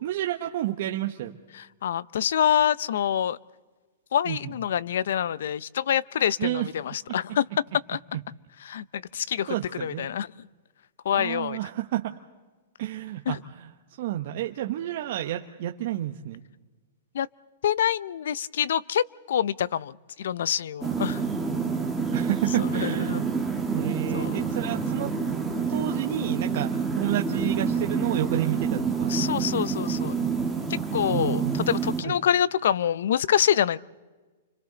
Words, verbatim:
むしろもう僕やりましたよ。あ、私はその、怖いのが苦手なので、人がやプレイしてるのをうん。見てました。なんか月が降ってそうですよね。くるみたいな。怖いよ、みたいな。ああ。あ、そうなんだ。え、じゃあ、ムジュラはや、やってないんですね。やってないんですけど、結構見たかも。いろんなシーンを。そう。そう。えー、え、それはその当時になんか友達がしてるのを横で見てたとか。そうそうそうそう。結構、例えば時のオカリナとかも難しいじゃない